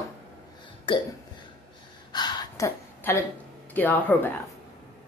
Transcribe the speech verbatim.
Good. Time to get out of her bath.